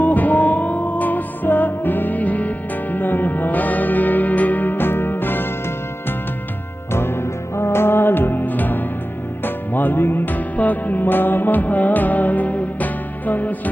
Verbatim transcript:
sa ihip ng hangin. Ang alon ng maling pagmamahal, ang